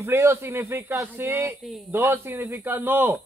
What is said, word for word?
Cumplido significa sí, dos significa no.